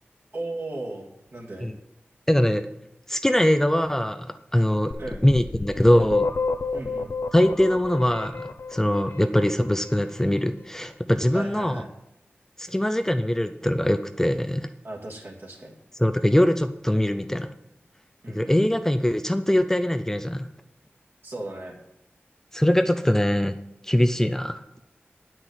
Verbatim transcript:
おー、なんで？うん。なんかね、好きな映画は、あの、見にえ行くんだけど、え。うんうん。大抵のものは、その、やっぱりサブスクのやつで見る。やっぱ自はいはいはい。分の隙間時間に見れるってのが良くて、あ、確かに確かに。そう、だから夜ちょっと見るみたいな。だけどうんうん。映画館行くよりちゃんと予定あげないといけないじゃん。そうだね。それがちょっとね、厳しいな。